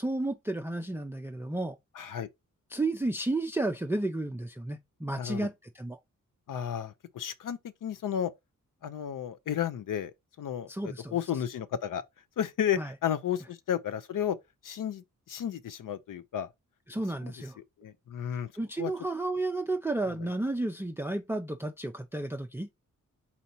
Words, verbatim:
そう思ってる話なんだけれども、はい。ついつい信じちゃう人出てくるんですよね、間違なるほど。ってても。ああ、結構主観的にその、あの、選んで、その、そうでえっと、すそうです。放送主の方が、それで、はい。あの、放送しちゃうから、それを信じ信じてしまうというか、ま、そうなんそうですですよ。よね。うーん、そうちのこはちょっ母親がだからうん。ななじゅう過ぎて iPad Touch を買ってあげた時